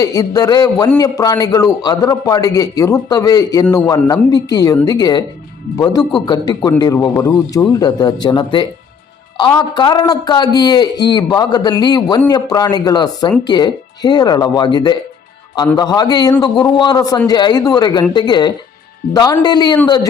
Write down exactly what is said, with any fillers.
ಇದ್ದರೆ ವನ್ಯ ಪ್ರಾಣಿಗಳು ಅದರ ಪಾಡಿಗೆ ಇರುತ್ತವೆ ಎನ್ನುವ ನಂಬಿಕೆಯೊಂದಿಗೆ ಬದುಕು ಕಟ್ಟಿಕೊಂಡಿರುವವರು ಜೊಯ್ಡಾದ ಜನತೆ. ಆ ಕಾರಣಕ್ಕಾಗಿಯೇ ಈ ಭಾಗದಲ್ಲಿ ವನ್ಯ ಪ್ರಾಣಿಗಳ ಸಂಖ್ಯೆ ಹೇರಳವಾಗಿದೆ. ಅಂದಹಾಗೆ ಇಂದು ಗುರುವಾರ ಸಂಜೆ ಐದೂವರೆ ಗಂಟೆಗೆ ದಾಂಡೇಲಿಯಿಂದ